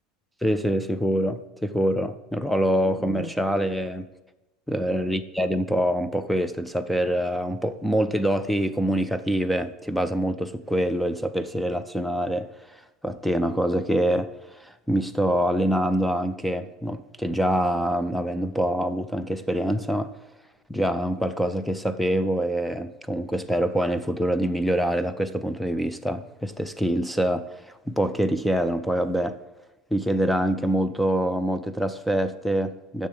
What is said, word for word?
Sì, sì, sicuro, sicuro. Il ruolo commerciale eh, richiede un po', un po' questo, il saper, eh, un po' molte doti comunicative, si basa molto su quello, il sapersi relazionare. Infatti è una cosa che mi sto allenando anche, no? Che già avendo un po' avuto anche esperienza, già è un qualcosa che sapevo e comunque spero poi nel futuro di migliorare da questo punto di vista, queste skills eh, un po' che richiedono, poi vabbè richiederà anche molto, molte trasferte,